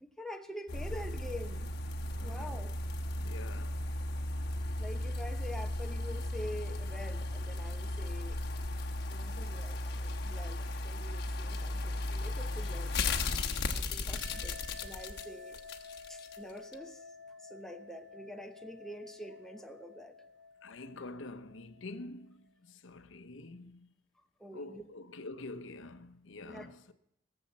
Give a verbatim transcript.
We can actually play that game. Wow. Yeah. Like if I say apple, you will say red, and then I will say something like blood. Then you will say something related to blood, something hospital. And I will say nurses. So like that, we can actually create statements out of that. I got a meeting. Sorry. Oh, you, Oh, okay, okay, okay. Uh, yeah. that So,